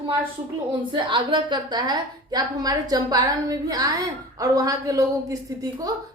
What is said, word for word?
कुमार शुक्ल उनसे आग्रह करता है कि आप हमारे चंपारण में भी आएं और वहाँ के लोगों की स्थिति को